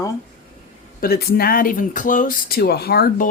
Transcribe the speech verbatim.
but it's not even close to a hard-boiled